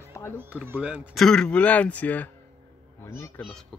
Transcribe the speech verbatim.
Turbulencije. Turbulencije. Ma nikada spokojno.